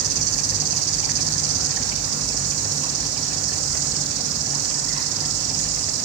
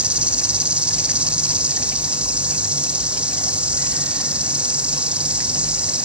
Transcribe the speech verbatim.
(no speech)